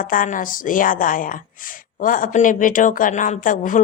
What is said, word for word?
पता न याद आया। वह अपने बेटों का नाम तक भूल